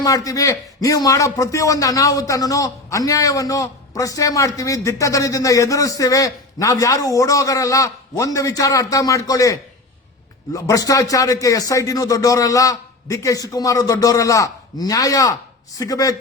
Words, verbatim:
ಮಾಡ್ತೀವಿ. ನೀವು ಮಾಡೋ ಪ್ರತಿಯೊಂದು ಅನಾಹುತನೂ ಅನ್ಯಾಯವನ್ನು ಪ್ರಶ್ನೆ ಮಾಡ್ತೀವಿ, ದಿಟ್ಟತನದಿಂದ ಎದುರಿಸ್ತೀವಿ. ನಾವ್ ಯಾರು ಓಡೋಗರಲ್ಲ. ಒಂದು ವಿಚಾರ ಅರ್ಥ ಮಾಡ್ಕೊಳ್ಳಿ, ಭ್ರಷ್ಟಾಚಾರಕ್ಕೆ S I ಟಿನೂ ದೊಡ್ಡವರಲ್ಲ, D K Shivakumar ದೊಡ್ಡವರಲ್ಲ. ನ್ಯಾಯ ಸಿಗಬೇಕು.